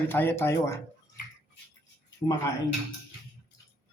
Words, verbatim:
Tayo tayo ah. Kumakain.